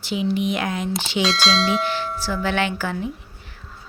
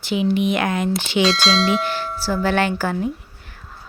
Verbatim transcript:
చేయండి and share చేయండి. So bell ఐకాన్ని